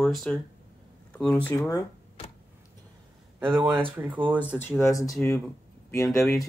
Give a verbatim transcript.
Forester little Subaru. Another one that's pretty cool is the two thousand two B M W